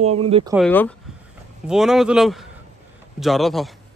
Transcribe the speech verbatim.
वो आपने देखा होगा वो ना मतलब जा रहा था